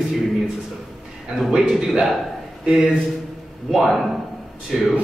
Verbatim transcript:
your immune system. And the way to do that is, one, to